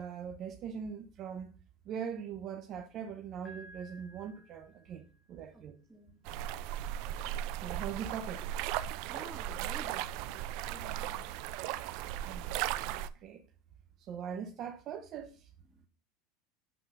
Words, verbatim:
uh, destination from where you once have traveled, now you doesn't want to travel again to that place. Okay. So how's the topic? Yeah, very good. Very nice. Great. So I'll start first if